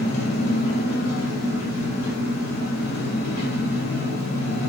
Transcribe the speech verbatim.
(no speech)